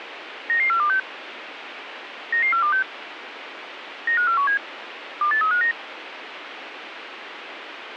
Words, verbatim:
(no speech)